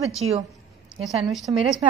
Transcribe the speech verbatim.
बच्चियों, ये सैंडविच तो मेरे इसमें